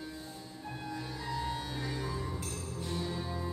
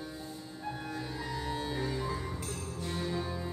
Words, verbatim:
(no speech)